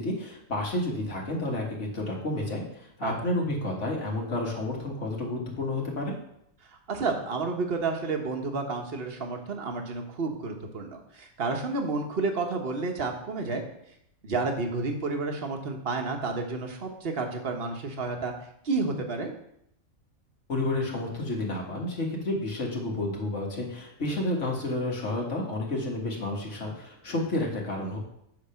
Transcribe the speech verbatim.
পাশে যদি থাকেন তাহলে একাকিত্বটা কমে যায়। আপনার অভিজ্ঞতায় এমন কারো সমর্থন কতটা গুরুত্বপূর্ণ হতে পারে? আচ্ছা, আমার অভিজ্ঞতা আসলে বন্ধু বা কাউন্সিলরের সমর্থন আমার জন্য খুব গুরুত্বপূর্ণ। কারো সঙ্গে মন খুলে কথা বললে চাপ কমে যায়। যারা দীর্ঘদিন পরিবারের সমর্থন পায় না, তাদের জন্য সবচেয়ে কার্যকর মানসিক সহায়তা কি হতে পারে? পরিবারের সমর্থন যদি না পান, সেই ক্ষেত্রে বিশ্বাসযোগ্য বন্ধু বা হচ্ছে পেশাদার কাউন্সিলরের সহায়তা অনেকের জন্য বেশ মানসিক শা শক্তির একটা কারণ